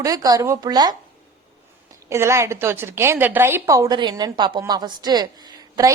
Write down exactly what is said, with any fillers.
கருவேப்பிலை இதெல்லாம் எடுத்து வச்சிருக்கேன். இந்த ட்ரை பவுடர் என்னன்னு பாப்போமா? First try